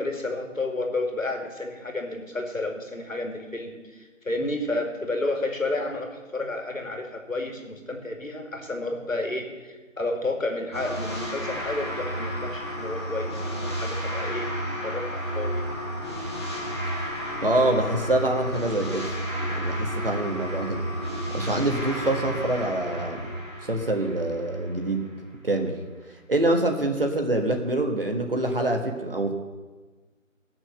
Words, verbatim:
لسه بقى تدور بقى وتبقى قاعد مستني حاجه من المسلسل او مستني حاجه من الفيلم، فاهمني؟ فبتبقى اللي هو خايف شويه، لا يا عم انا اروح اتفرج على حاجه انا عارفها كويس ومستمتع بيها احسن ما اروح بقى ايه ابقى متوقع من حاجه من المسلسل حاجه وفي الاخر ما يطلعش ان هو كويس، حاجه تبقى ايه قرارات على الفاضي. اه بحسها فعلا حاجه زي كده، بحس فعلا الموضوع ده، بس عندي فضول خالص اتفرج على مسلسل آه، جديد كامل، الا مثلا في مسلسل زي بلاك ميرور، بان كل حلقه فيه بتبقى